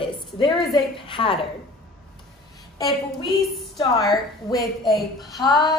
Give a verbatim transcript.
There is a pattern. If we start with a positive